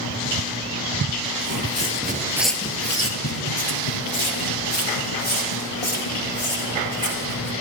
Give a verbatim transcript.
(no speech)